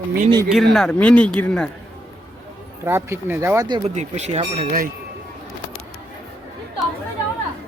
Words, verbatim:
mini Girnar mini Girnar traffic ને જવા દે બધી પછી આપણે જાય